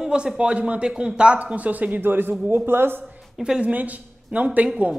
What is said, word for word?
Como você pode manter contato com seus seguidores do Google Plus? Infelizmente, não tem como.